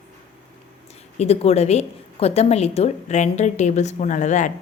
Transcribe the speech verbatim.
இது கூடவே கொத்தமல்லி தூள் ரெண்டரை டேபிள் ஸ்பூன் அளவு ஆட்